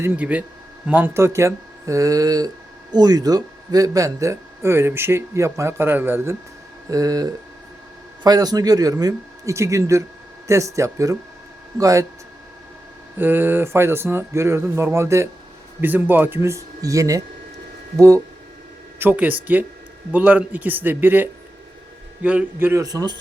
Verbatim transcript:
Dediğim gibi mantıken e, uydu ve ben de öyle bir şey yapmaya karar verdim. E, faydasını görüyor muyum? İki gündür test yapıyorum. Gayet e, faydasını görüyordum. Normalde bizim bu akümüz yeni. Bu çok eski. Bunların ikisi de biri gör, görüyorsunuz